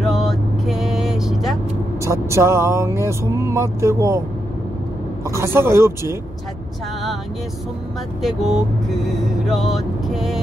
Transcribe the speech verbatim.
이렇게 시작. 자창에 손맛 대고. 아, 가사가 왜 없지? 자창에 손맛 대고 그렇게